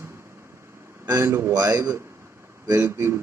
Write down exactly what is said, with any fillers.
and wife will be